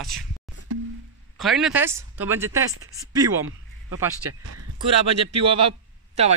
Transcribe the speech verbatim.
Kolejny test to będzie test z piłą. Popatrzcie, kura będzie piłował. Dawaj.